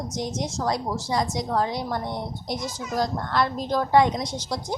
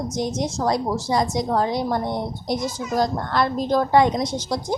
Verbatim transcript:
যে যে সবাই বসে আছে ঘরে, মানে এই যে ছোট আর ভিডিওটা এখানে শেষ করছি।